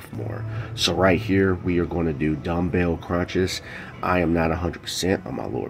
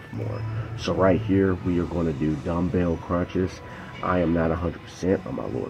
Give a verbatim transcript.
more. So right here, we are going to do dumbbell crunches. I am not one hundred percent on my lower